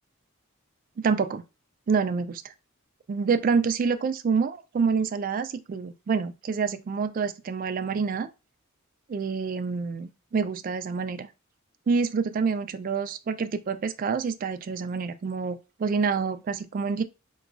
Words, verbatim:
Tampoco. No, no me gusta. De pronto sí lo consumo como en ensaladas y crudo. Bueno, que se hace como todo este tema de la marinada. em, Me gusta de esa manera. Y disfruto también mucho los, cualquier tipo de pescado si está hecho de esa manera, como cocinado casi como en líquido.